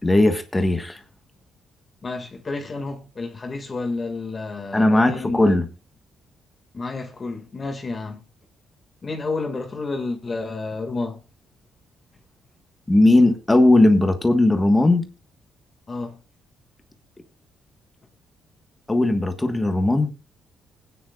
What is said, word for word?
ليا في التاريخ. ماشي، التاريخ انه الحديث ولا انا معاك في القديم ولا؟ كله. معايا في كله، ماشي يا عم. مين اول امبراطور للرومان؟ مين اول امبراطور للرومان؟ اه. اول امبراطور للرومان.